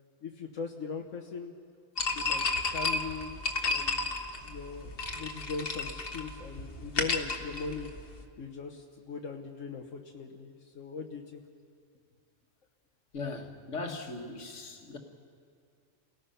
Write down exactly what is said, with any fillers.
if you trust the wrong person, they might scam you and you know maybe gain some skills, and in general your money will just go down the drain unfortunately. So what do you think? Yeah, that's true. It's